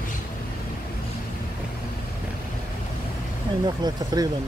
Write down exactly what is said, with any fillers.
نخلة تقريبا